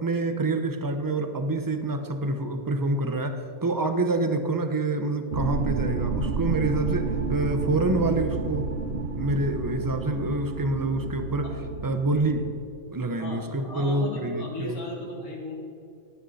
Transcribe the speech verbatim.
अपने करियर के स्टार्ट में और अभी से इतना अच्छा परफॉर्म कर रहा है, तो आगे जाके देखो ना कि मतलब कहाँ पे जाएगा। उसको मेरे हिसाब से फॉरेन वाले उसको मेरे हिसाब से उसके मतलब उसके ऊपर अ, बोली लगाएंगे, उसके ऊपर हाँ, वो मतलब करेंगे अगले कि साल को तो भाई वो